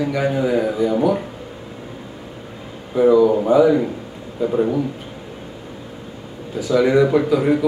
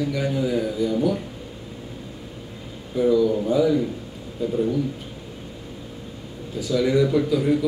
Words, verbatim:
engaño de, de amor. Pero, Madeline, te pregunto, ¿usted salió de Puerto Rico